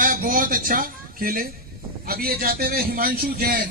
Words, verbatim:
बहुत अच्छा खेले। अब ये जाते हुए हिमांशु जैन